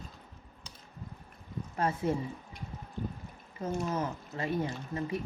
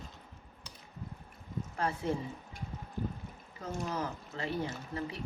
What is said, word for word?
ปลาเส้นถั่วงอกแล้วอีหยังน้ำพริก